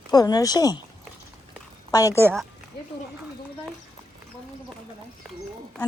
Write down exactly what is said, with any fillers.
Oh, nurse eh. Payag kaya?